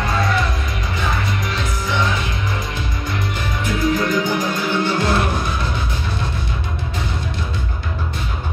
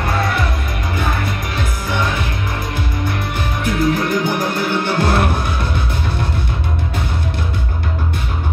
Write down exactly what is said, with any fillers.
Do you really wanna live in the world?